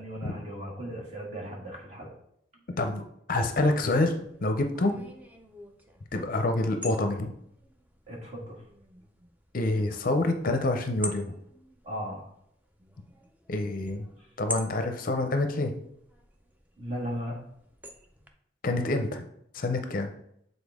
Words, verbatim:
وانا هجاوب كل الاسئله الجايه لحد اخر الحلقه. طب هسألك سؤال لو جبته تبقى راجل وطني. اتفضل. ايه ثورة تلاتة وعشرين يوليو؟ اه ايه طبعا انت عارف الثورة قامت ليه؟ لا لا لا. كانت امتى؟ سنة كام؟